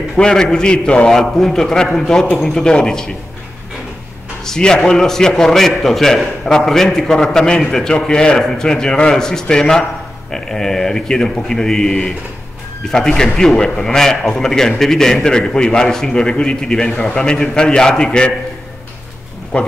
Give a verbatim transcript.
quel requisito al punto tre punto otto punto dodici sia, quello, sia corretto, cioè rappresenti correttamente ciò che è la funzione generale del sistema, eh, eh, richiede un pochino di, di fatica in più, ecco, non è automaticamente evidente, perché poi i vari singoli requisiti diventano talmente dettagliati che